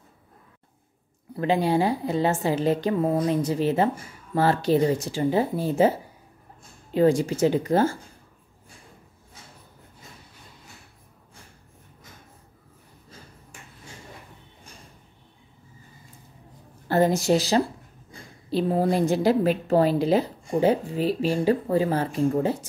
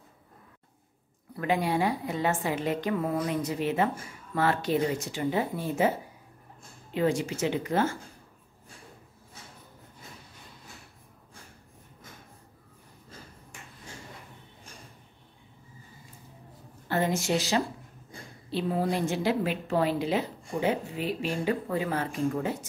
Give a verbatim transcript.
ഇവിടെ ഞാൻ എല്ലാ സൈഡിലേക്കും മൂന്ന് ഇഞ്ച് വീതം മാർക്ക് ചെയ്ത് വെച്ചിട്ടുണ്ട്. ഇനി ഇത് യോജിപ്പിച്ചെടുക്കുക. അതിനുശേഷം ഈ മൂന്ന് ഇഞ്ചിൻ്റെ മിഡ് പോയിന്റിൽ കൂടെ വീണ്ടും ഒരു മാർക്കിംഗ് കൂടെ